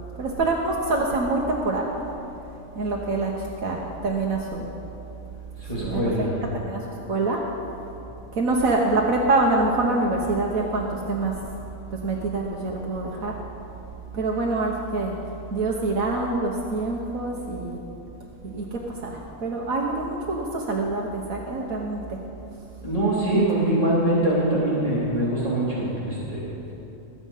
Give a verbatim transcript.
Pero esperamos que solo sea muy temporal, en lo que la chica termina su, su escuela. termina su escuela. Que no sea la prepa o a lo mejor la universidad, ya cuantos temas pues metida, pues ya lo puedo dejar. Pero bueno, así que Dios dirá los tiempos y, y, y qué pasará. Pero ay, me da mucho gusto saludarte, Isaac, realmente. No, sí, porque igualmente a mí también me, me gusta mucho este,